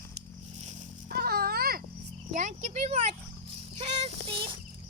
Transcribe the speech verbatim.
Oh, yang keep me watch. Help me.